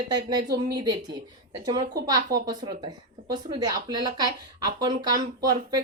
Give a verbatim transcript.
देता येत नाही जो मी देते, त्याच्यामुळे खूप अफवा पसरवत आहे. पसरू दे, आपल्याला काय, आपण काम परफेक्ट